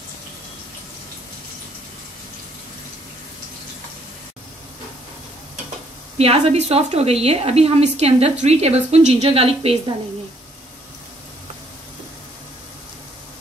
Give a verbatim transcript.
प्याज अभी सॉफ्ट हो गई है। अभी हम इसके अंदर three tablespoon ginger garlic paste डालेंगे।